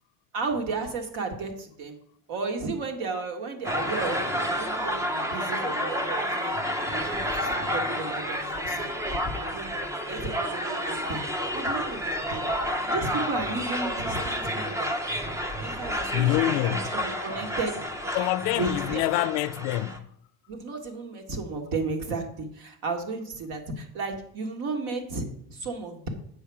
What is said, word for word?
How will the access card get to them? Or is it when they are when they are here already, they are not busy for work, that's when they will just get them and they'll have some little amount of data. At the end of the day, these people are using this technology. In fact, the You social don't media know. has not connected Some of them with you've them. never met them. You've not even met some of them exactly. I was going to say that, like, you've not met some of them.